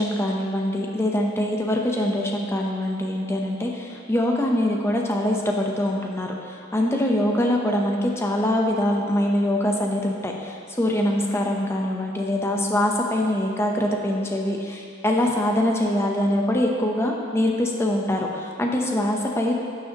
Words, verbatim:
కానివ్వండి, లేదంటే ఇదివరకు జనరేషన్ కానివ్వండి, ఏంటి అనంటే యోగా అనేది కూడా చాలా ఇష్టపడుతూ ఉంటున్నారు. అందులో యోగాలో కూడా మనకి చాలా విధమైన యోగాస్ అనేది ఉంటాయి. సూర్య నమస్కారం కానివ్వండి, లేదా శ్వాస పైన ఏకాగ్రత పెంచేవి, ఎలా సాధన చేయాలి అనేది కూడా ఎక్కువగా నేర్పిస్తూ ఉంటారు. అంటే శ్వాసపై